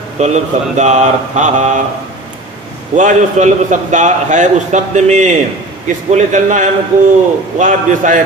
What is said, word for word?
स्वल्प शब्दार्थः। वह जो स्वल्प शब्द है उस शब्द में किसको ले चलना है हमको? वह विषय